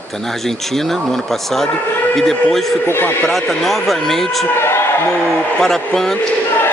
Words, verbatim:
Na Argentina, no ano passado, e depois ficou com a prata novamente no Parapan